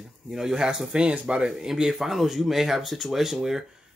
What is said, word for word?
You know, you'll have some fans by the N B A Finals. You may have a situation where